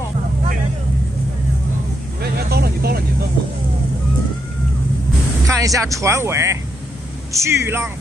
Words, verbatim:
到了你到了你到了。看一下船尾，巨浪。